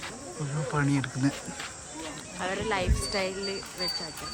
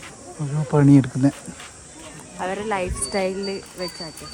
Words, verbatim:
ഓരോ പണി എടുക്കുന്നത് അവരുടെ ലൈഫ് സ്റ്റൈലിൽ വെച്ചാൽ